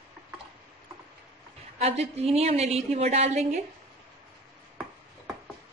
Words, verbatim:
अब जो चीनी हमने ली थी वो डाल देंगे।